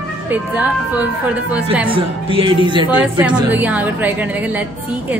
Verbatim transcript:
Pizza for for the first time, P I D Z first time हम लोग यहाँ पे ट्राई करने लगे। लेट्स सी कैसे